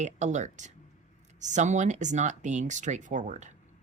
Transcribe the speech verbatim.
Alert. Someone is not being straightforward.